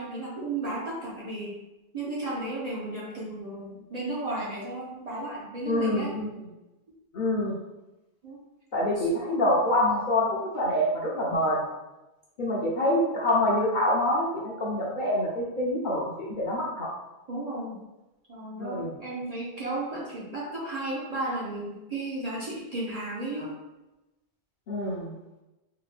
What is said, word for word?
Đấy là cũng bán tất cả tại vì những cái trang đấy đều nhập từ bên nước ngoài để cho bán lại bên nước mình ấy. Ừm, ừm. Tại vì chị thấy đồ của Amazon cũng rất là đẹp và rất là bền, nhưng mà chị thấy không, mà như Thảo nói đó, chị thấy công nhận với em là cái phí mà vận chuyển thì nó mắc thật. Đúng rồi. Trời ơi, Ừ. em thấy kéo vận chuyển đắt gấp hai gấp ba lần cái giá trị tiền hàng ấy nữa. Ừ.